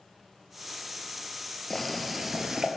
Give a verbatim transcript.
(no speech)